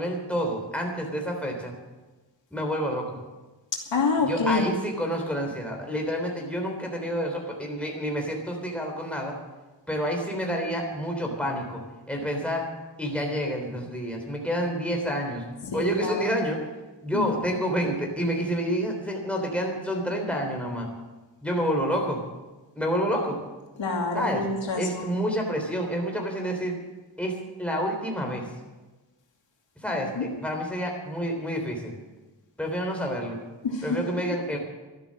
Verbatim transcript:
el todo antes de esa fecha, me vuelvo loco. Ah, okay. Yo ahí sí conozco la ansiedad. Literalmente yo nunca he tenido eso, ni, ni me siento hostigado con nada, pero ahí sí me daría mucho pánico el pensar, y ya llegan los días, me quedan diez años. Sí, Oye, que son diez años, yo tengo veinte, y me, y si me digan, no, te quedan, son treinta años nada más, yo me vuelvo loco, me vuelvo loco. Claro, ¿sabes? Es mucha presión, es mucha presión de decir, es la última vez. ¿Sabes? Para mí sería muy, muy difícil. Prefiero no saberlo. Prefiero que me digan, eh,